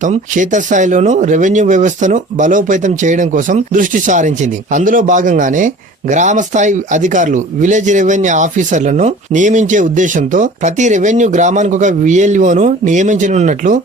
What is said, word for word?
ప్రభుత్వం క్షేత్రస్థాయిలోనూ రెవెన్యూ వ్యవస్థను బలోపేతం చేయడం కోసం దృష్టి సారించింది. అందులో భాగంగానే గ్రామ స్థాయి అధికారులు విలేజ్ రెవెన్యూ ఆఫీసర్లను నియమించే ఉద్దేశంతో ప్రతి రెవెన్యూ గ్రామానికి ఒక విఎల్ఓను నియమించనున్నట్లు